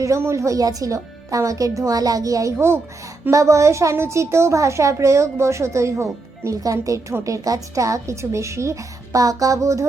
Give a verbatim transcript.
দৃঢ়মূল হইয়াছিল। তামাকের ধোঁয়া লাগিয়াই হোক বা বয়সানুচিত ভাষা প্রয়োগ বশতই হোক, নীলকান্তের ঠোঁটের কাছটা কিছু বেশি পাকা বোধ